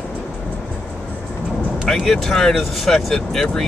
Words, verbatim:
I get tired of the fact that every